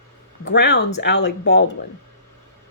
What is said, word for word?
grounds Alec Baldwin.